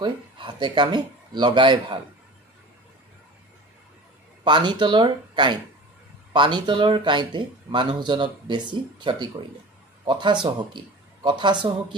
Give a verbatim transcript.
কৈ হাতে কামে লগাই ভাল পানীতলৰ কাঁইট পানীতলৰ কাঁইটে মানুহজনক বেছি ক্ষতি কৰিলে কথা চহকি কথা চহকি